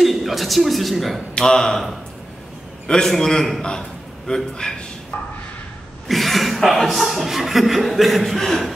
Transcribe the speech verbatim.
혹시 여자친구 있으신가요? 아, 여자친구는 아, 여, 아이씨. 아이씨. 네.